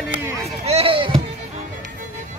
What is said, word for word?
Hey.